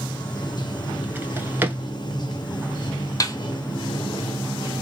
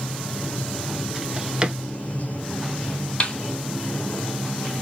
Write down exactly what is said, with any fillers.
(no speech)